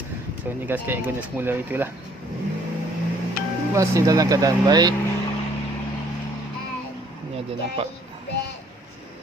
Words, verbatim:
So ini guys, kayak guna semula itulah. Masih dalam keadaan baik. Ni ada nampak